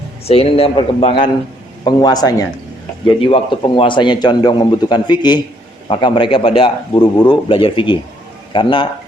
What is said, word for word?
seiring dengan perkembangan penguasanya. Jadi waktu penguasanya condong membutuhkan fikih, maka mereka pada buru-buru belajar fikih. Karena